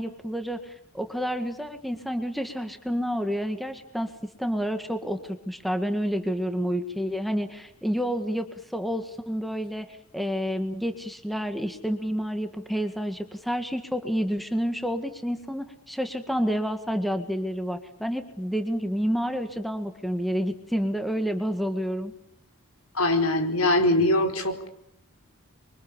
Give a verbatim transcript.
yapıları o kadar güzel ki insan görünce şaşkınlığa uğruyor. Yani gerçekten sistem olarak çok oturtmuşlar. Ben öyle görüyorum o ülkeyi. Hani yol yapısı olsun böyle e, geçişler, işte mimari yapı, peyzaj yapısı her şey çok iyi düşünülmüş olduğu için insanı şaşırtan devasa caddeleri var. Ben hep dediğim gibi mimari açıdan bakıyorum bir yere gittiğimde öyle baz alıyorum. Aynen. Yani New York çok